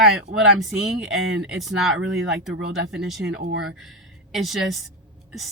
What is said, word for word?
I, what I'm seeing, and it's not really like the real definition, or it's just